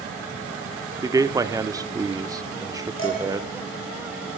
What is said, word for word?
She gave my hand a squeeze and shook her head.